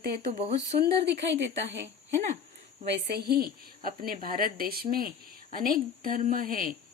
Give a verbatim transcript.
तो बहुत सुंदर दिखाई देता है, है ना। वैसे ही अपने भारत देश में अनेक धर्म है,